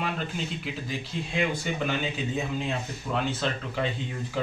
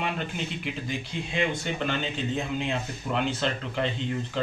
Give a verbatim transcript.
सामान रखने की किट देखी है, उसे बनाने के लिए हमने यहाँ पे पुरानी शर्ट का ही यूज कर